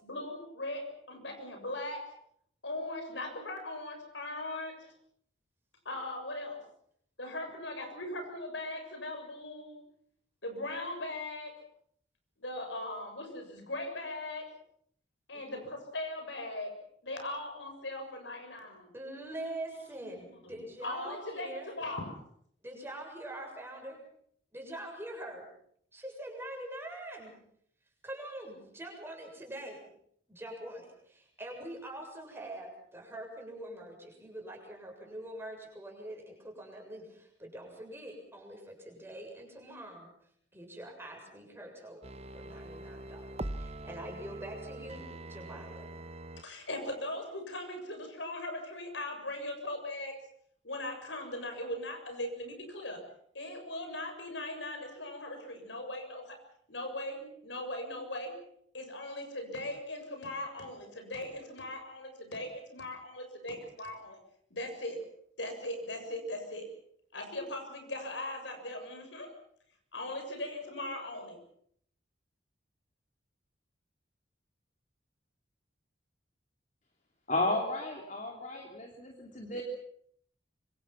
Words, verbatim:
blue, red, I'm back in here, black, orange, not the burnt orange, orange. Uh, what else? The Herpreneur, I got three Herpreneur bags available. The brown bag, the, um, what's this, this gray bag, and the pastel bag. They all on sale for ninety-nine dollars. Listen, did y'all hear? Tomorrow. Did y'all hear our founder? Did y'all hear her? She said ninety-nine. Come on, jump on it today. Jump on it. And we also have the Herpreneur merch. If you would like your Herpreneur merch, go ahead and click on that link. But don't forget, only for today and tomorrow, get your I Speak Her tote for ninety-nine dollars. And I yield back to you, Jamila. And for those who come into the Strong Her Retreat, I'll bring your tote bags when I come tonight. It will not, let, let me be clear, it will not be ninety-nine at Strong Her Retreat. No way, no way, no way, no way, no way. It's only today and tomorrow only. Today and tomorrow only. Today and tomorrow only. Today and tomorrow only. That's it. That's it. That's it. That's it. I see Apostle Vicky got her eyes out there. Mm-hmm. Only today and tomorrow only. All right, all right. Let's listen to this.